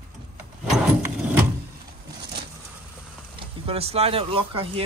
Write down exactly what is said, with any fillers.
You've got a slide out locker here.